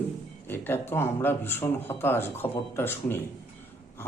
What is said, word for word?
এটা তো আমরা ভীষণ হতাশ খবরটা শুনে।